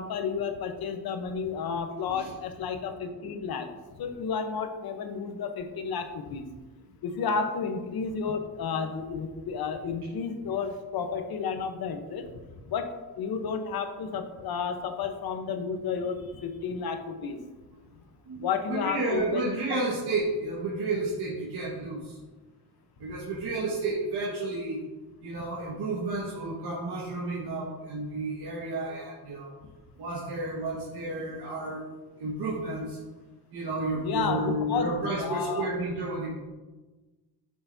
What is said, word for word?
example, you have purchased the money uh, plot as like a fifteen lakhs, so you are not never lose the fifteen lakh rupees. If you have to increase your uh, uh, increase your property line of the interest, but you don't have to suf- uh, suffer from the lose the your fifteen lakh rupees. What you With have to real, with invest real from. estate, you know, with real estate, you can't lose because with real estate, eventually, you know, improvements will come mushrooming up in the area, and you know, once there, once there are improvements, you know, your Yeah, your because your price per uh, square meter would